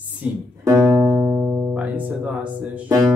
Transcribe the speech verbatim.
سی میده و این صدا هستش